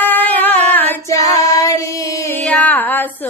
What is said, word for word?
चरिया